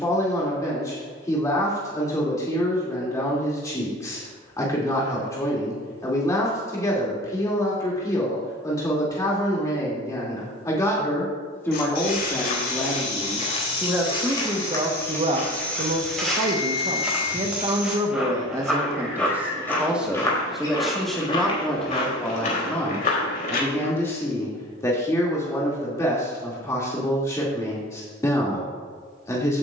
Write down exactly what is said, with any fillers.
Falling on a bench, he laughed until the tears ran down his cheeks. I could not help joining, and we laughed together, peal after peal, until the tavern rang again. I got here through my old friend Glanview, who has proved himself throughout the most surprising help. He had found your boy as an apprentice. Also, so that she should not want to let it fall out of mind, I began to see that here was one of the best of possible shipmates. Now, and his